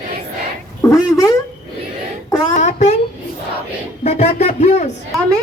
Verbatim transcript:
We will stop the drug abuse.